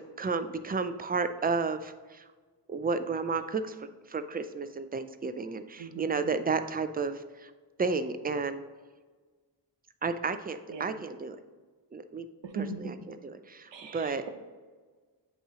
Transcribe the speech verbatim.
come become part of what grandma cooks for, for Christmas and Thanksgiving, and you know, Mhm. that that type of thing. And I I can't I Yeah. can't do it. N- Me personally, I can't do it. But